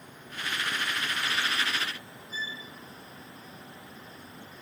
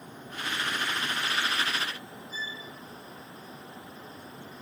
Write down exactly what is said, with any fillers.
(no speech)